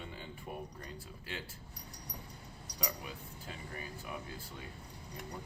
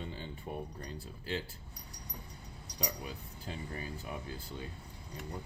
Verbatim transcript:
and twelve grains of it. Start with ten grains, obviously. And what